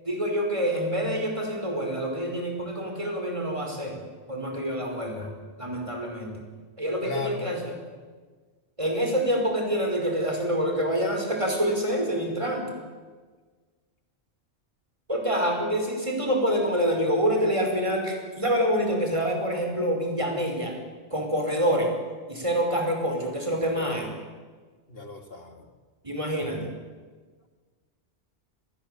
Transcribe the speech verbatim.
Digo yo que en vez de ellos estar haciendo huelga, lo que ellos tienen, porque como quiera el gobierno lo va a hacer, por más que yo haga huelga, lamentablemente. Ellos lo que claro. tienen que hacer. En ese tiempo que tienen de que haciendo huelga, que vayan a sacar su licencia y entrar. Porque, ajá, porque si, si tú no puedes como el enemigo, únete al final, tú sabes lo bonito que se va a ver, por ejemplo, Villamella, con corredores y cero carro y cocho, que eso es lo que más hay. Ya lo sabes. Imagínate.